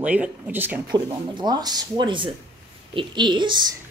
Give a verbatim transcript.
Leave it. We're just going to put it on the glass. What is it? It is